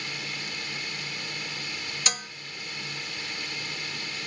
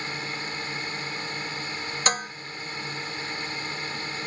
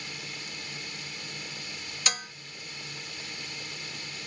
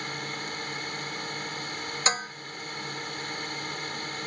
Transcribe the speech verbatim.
(no speech)